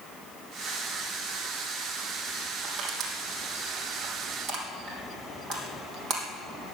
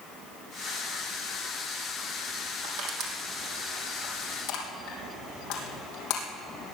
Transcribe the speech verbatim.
(no speech)